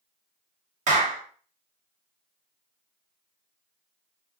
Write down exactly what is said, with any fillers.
(no speech)